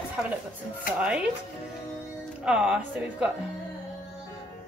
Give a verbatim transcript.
Let's have a look what's inside. Ah, oh, so we've got